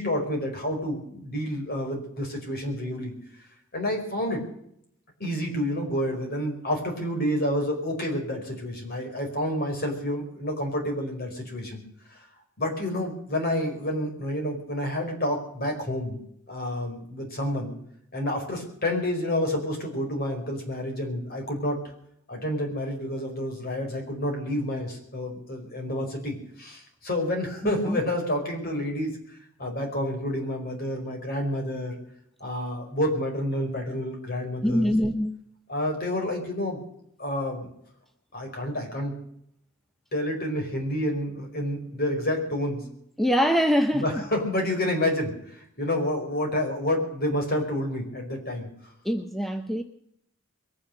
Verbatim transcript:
taught me that how to deal uh, with the situation bravely, and I found it easy to you know go ahead with. And after a few days, I was okay with that situation. I, I found myself you you know comfortable in that situation. But you know when I when you know when I had to talk back home um, with someone, and after ten days, you know I was supposed to go to my uncle's marriage, and I could not attend that marriage because of those riots. I could not leave my uh, uh, Ahmedabad city. So when when I was talking to ladies uh, back home, including my mother, my grandmother, uh, both maternal and paternal grandmothers, Mhm. uh, they were like, you know, um, I can't, I can't tell it in Hindi and in their exact tones, Yeah. but you can imagine, you know, what what I, what they must have told me at that time. Exactly.